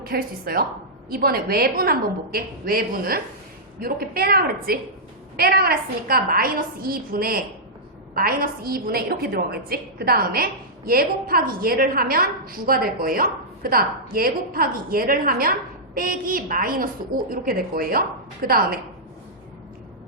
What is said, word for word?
이렇게 할 수 있어요. 이번에 외분 한번 볼게. 외분은 이렇게 빼라 그랬지. 빼라 그랬으니까 마이너스 이분의 마이너스 이분의 이렇게 들어가겠지. 그 다음에 얘 곱하기 얘를 하면 구가 될 거예요. 그 다음 얘 곱하기 얘를 하면 빼기 마이너스 오 이렇게 될 거예요. 그 다음에